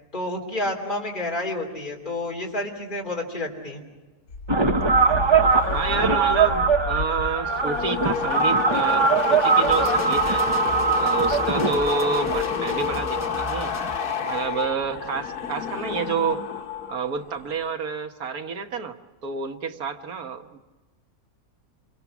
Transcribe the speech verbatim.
तो उसकी आत्मा में गहराई होती है, तो ये सारी चीजें बहुत अच्छी लगती हैं। हाँ यार, मतलब अ, सूफी का संगीत, अ, सूफी की जो संगीत है, अ, उसका तो बड़- मैं भी बड़ा देखता हूँ। मतलब अ, खास खास कर ना ये जो अ, वो तबले और सारंगी रहते हैं ना, तो उनके साथ ना